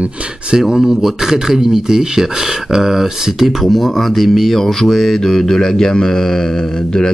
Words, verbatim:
c'est en nombre très très limité. Euh, c'était pour moi un des meilleurs jouets de, de la gamme euh, de la